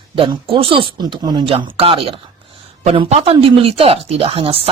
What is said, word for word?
dan kursus untuk menunjang karir. Penempatan di militer tidak hanya